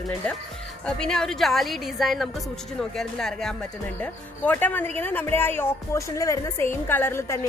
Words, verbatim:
പിന്നെ ആ ഒരു ജാലി ഡിസൈൻ നമുക്ക് സൂക്ഷിച്ച് നോക്കിയാൽ ഇതിൽ അറിയാൻ പറ്റുന്നുണ്ട്. ബോട്ടം വന്നിരിക്കുന്നത് നമ്മുടെ ആ യോക്ക് പോർഷനിൽ വരുന്ന സെയിം കളറിൽ തന്നെ